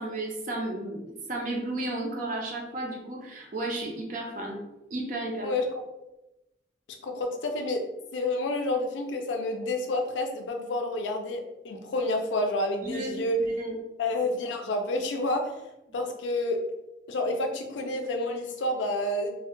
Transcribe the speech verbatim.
me ça m ça m'éblouit encore à chaque fois, du coup, ouais, je suis hyper fan, hyper, hyper Ouais, je com je comprends tout à fait, mais c'est vraiment le genre de film que ça me déçoit presque de pas pouvoir le regarder une première fois, genre avec des Mmh, yeux, mmh. heu, vierges un peu, tu vois? Parce que, genre, une fois que tu connais vraiment l'histoire, bah